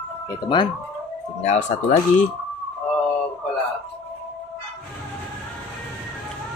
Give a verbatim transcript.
Oke teman, tinggal satu lagi.